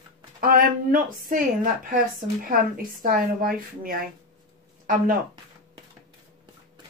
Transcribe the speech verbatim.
I am not seeing that person permanently staying away from you. I'm not.